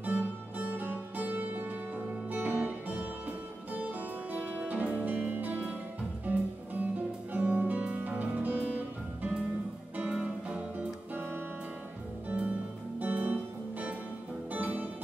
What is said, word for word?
(no speech)